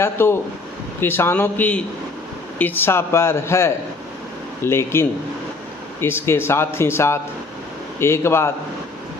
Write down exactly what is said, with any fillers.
यह तो किसानों की इच्छा पर है, लेकिन इसके साथ ही साथ एक बात